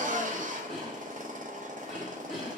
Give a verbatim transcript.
(no speech)